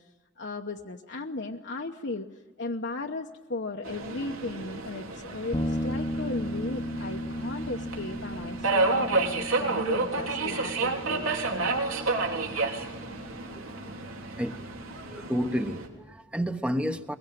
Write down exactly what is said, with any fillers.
uh, business, and then I feel embarrassed for everything. It's it's like a loop I can't escape, and I Para un swear viaje I seguro, will just utilice lose it. siempre pasamanos o manillas. Right, totally. And the funniest part